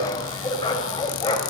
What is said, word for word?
(no speech)